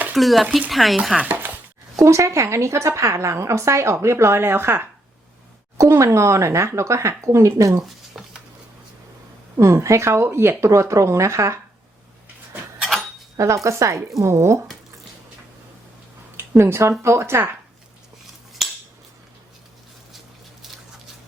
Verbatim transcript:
เกลือพริกไทยค่ะกุ้งแช่แข็งอันนี้เขาจะผ่าหลังเอาไส้ออกเรียบร้อยแล้วค่ะกุ้งมันงอหน่อยนะเราก็หักกุ้งนิดนึงอืมให้เขาเหยียดตัวตรงนะคะแล้วเราก็ใส่หมูหนึ่งช้อนโต๊ะจ้ะ